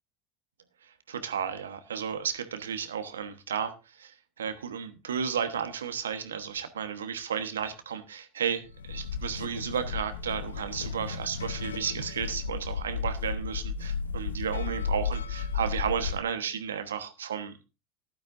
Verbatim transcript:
Total, ja. Also, es gibt natürlich auch, ähm, da, äh, Gut und Böse, sage ich mal in Anführungszeichen. Also, ich habe mal 'ne wirklich freundliche Nachricht bekommen: „Hey, ich du bist wirklich 'n super Charakter, du kannst super hast super viele wichtige Skills, die bei uns auch eingebracht werden müssen und die wir unbedingt brauchen. Aber wir haben uns für einen anderen entschieden, der einfach vom